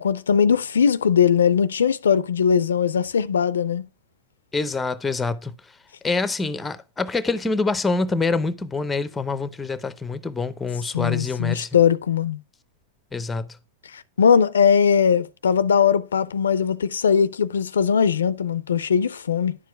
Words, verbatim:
conta também do físico dele, né? Ele não tinha um histórico de lesão exacerbada, né? Exato, exato. É assim, a- é porque aquele time do Barcelona também era muito bom, né? Ele formava um trio de ataque muito bom com o Sim, Suárez e o sim, Messi. histórico, mano. Exato. Mano, é. Tava da hora o papo, mas eu vou ter que sair aqui. Eu preciso fazer uma janta, mano. Tô cheio de fome.